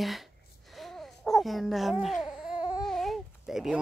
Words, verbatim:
And um, baby